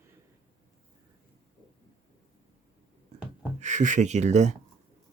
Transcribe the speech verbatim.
Şu şekilde